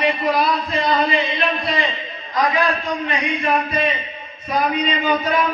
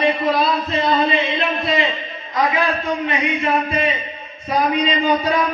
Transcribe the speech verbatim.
कुरान से, अहले इल्म से अगर तुम नहीं जानते, सामीने मोहतरम